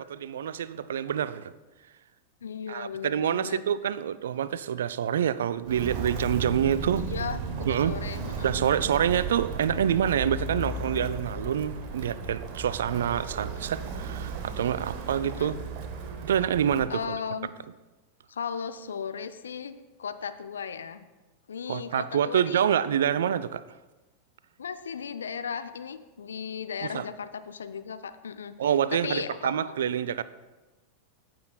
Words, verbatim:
atau di Monas itu udah paling benar gitu. Iya. Nah, dari Monas itu kan otomatis udah sore ya kalau dilihat dari jam-jamnya itu. Iya. Hmm, udah sore. Sorenya itu enaknya di mana ya? Biasanya kan nongkrong di alun-alun, lihat suasana sunset atau enggak apa gitu. Itu enaknya di mana tuh? Uh, kalau sore sih Kota Tua ya. Nih, Kota Tua tuh jauh nggak? Di daerah mana tuh, Kak? Masih di daerah ini, di daerah Pusat. Jakarta Pusat juga, Kak. Mm-mm. Oh, berarti Tapi, hari pertama keliling Jakarta.